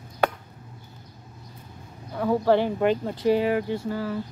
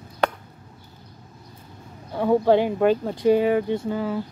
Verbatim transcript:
I hope I didn't break my chair just now.